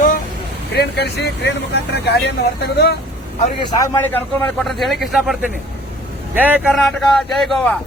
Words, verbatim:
Crane ಕಳಿಸಿ crane ಮುಖಾಂತರ ಗಾಡಿಯನ್ನು ಹೊರತೆಗೆದು ಅವರಿಗೆ ಸಾగు ಮಾಡಿ ಅನುಕೂಲ ಮಾಡಿ ಕೊಟ್ಟರೆ ಅಂತ ಹೇಳಿಕ್ಕೆ ಇಷ್ಟಪಡ್ತೀನಿ. ಜೈ ಕರ್ನಾಟಕ, ಜೈ ಗೋವಾ.